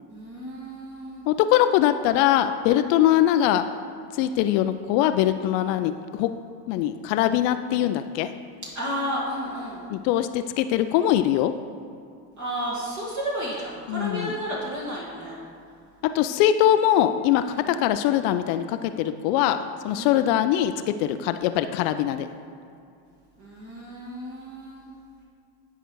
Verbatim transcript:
男の子だったらベルトの穴がついてるような子はベルトの穴にほ何カラビナっていうんだっけ、あ、うんうん、に通してつけてる子もいるよ。ああ、そうすればいいじゃん。カラビナなら取れないよね。あと水筒も今肩からショルダーみたいにかけてる子はそのショルダーにつけてるかやっぱりカラビナで。